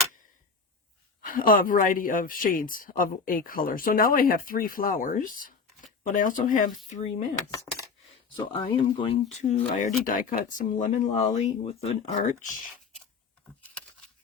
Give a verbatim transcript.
a variety of shades of a color. So now I have three flowers, but I also have three masks. So I am going to, I already die cut some Lemon Lolly with an arch.